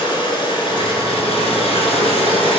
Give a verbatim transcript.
(no speech)